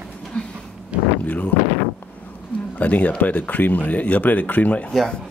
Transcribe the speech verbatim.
Below. I think he applied the cream. You applied the cream, right? Yeah.